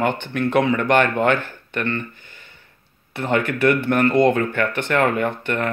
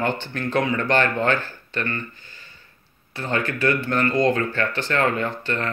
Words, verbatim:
At min gamle bærbar, den, den har ikke dødd, men den overoppheter så jævlig at